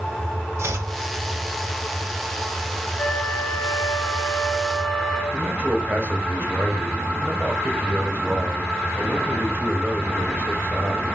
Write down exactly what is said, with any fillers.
Patrick was writing about fifty other drawings, and this will be through another